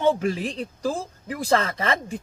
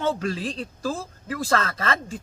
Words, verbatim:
mau beli itu diusahakan di